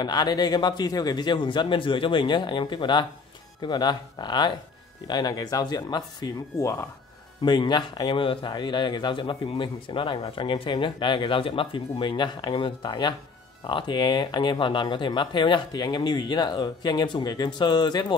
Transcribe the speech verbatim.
a đê đê Game pê u bê giê theo cái video hướng dẫn bên dưới cho mình nhé. Anh em kích vào đây, kích vào đây. Đấy. Thì đây là cái giao diện mắt phím của mình nha. Anh em ơi thấy thì đây là cái giao diện mắt phím của mình, mình sẽ noát ảnh vào cho anh em xem nhé. Đây là cái giao diện mắt phím của mình nha. Anh em ơi thấy nhá. Đó thì anh em hoàn toàn có thể map theo nhá. Thì anh em lưu ý là ở khi anh em dùng cái game sơ Z một